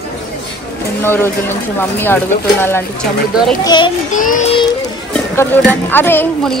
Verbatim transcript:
ఎన్నో రోజుల నుంచి మమ్మీ అడుగుతున్నా అలాంటి చెంబు దొరికేంటి. ఇక్కడ చూడండి, అదే మునిగి